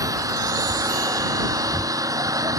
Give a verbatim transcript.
(no speech)